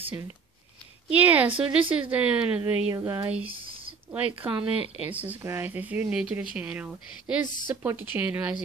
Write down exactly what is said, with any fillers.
soon. Yeah, so this is the end of the video, guys. Like, comment, and subscribe if you're new to the channel. Just support the channel as